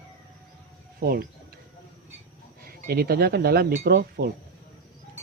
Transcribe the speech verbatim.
volt. Yang ditanyakan adalah microvolt.